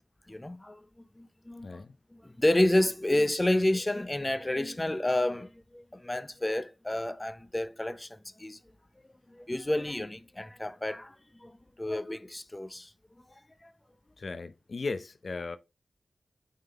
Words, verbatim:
you know. Right. There is a specialization in a traditional um, menswear, uh, and their collections is usually unique and compared to a big stores. Right. Yes. Uh,